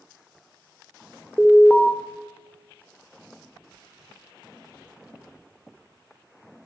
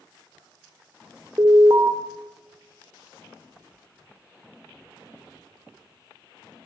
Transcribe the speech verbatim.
(no speech)